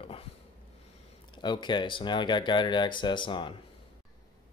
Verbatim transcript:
Okay, so now I got guided access on.